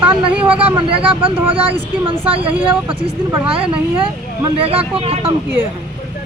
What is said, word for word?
नहीं होगा, मनरेगा बंद हो जाए, इसकी मंशा यही है। वो पच्चीस दिन बढ़ाए नहीं है, मनरेगा को खत्म किए हैं।